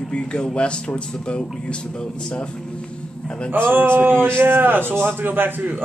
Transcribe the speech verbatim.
we go west towards the boat. We use the boat and stuff. And then oh, towards the east, yeah, so we'll have to go back through...